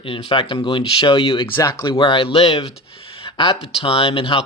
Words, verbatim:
In fact, I'm going to show you exactly where I lived at the time and how